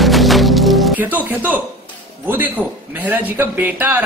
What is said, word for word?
खेतो खेतो वो देखो मेहरा जी का बेटा आ